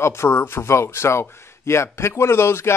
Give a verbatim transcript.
up for, for vote. So, yeah, pick one of those guys.